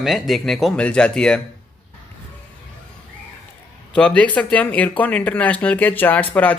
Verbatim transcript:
में देखने को मिल जाती है। तो आप देख सकते हैं हम इरकॉन इंटरनेशनल के चार्ट्स पर आ